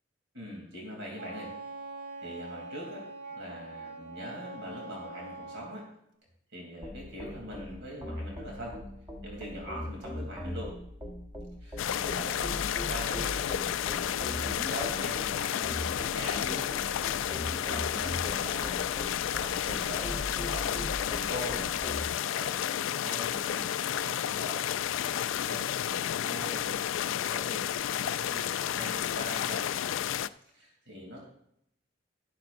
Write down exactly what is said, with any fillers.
Ừm, chuyện là vậy nha bạn ơi. Thì hồi trước á, là mình nhớ mà lúc mà ngoại mình còn sống á, thì, ờ, cái kiểu là mình với ngoại mình rất là thân, tại vì từ nhỏ thì mình sống với ngoại mình luôn. Tức là người ta thường á là khi mà có những đám lớn hay là có những người đến nhà đi á, thì thường là thường là sẽ có cái sự tập trung bởi chú nội nè, thầy cô nè, hoặc là những cái anh em của mình á, họ sẽ tập trung lên để mà cùng nhau để để, ừm, ăn cơm, hay người ta chào hỏi. Thì nó